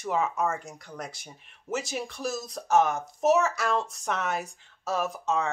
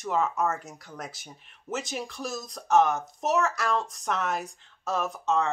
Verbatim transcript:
to our Argan collection, which includes a four ounce size of our